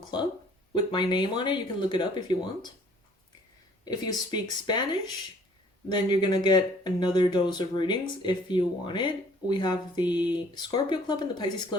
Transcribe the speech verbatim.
club with my name on it. You can look it up if you want. If you speak Spanish, then you're gonna get another dose of readings if you want it. We have the Scorpio Club and the Pisces Club